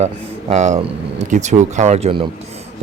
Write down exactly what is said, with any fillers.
কিছু খাওয়ার জন্য।